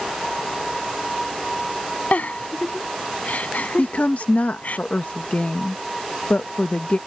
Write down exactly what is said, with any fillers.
He comes not for earthly gain, but for the gift.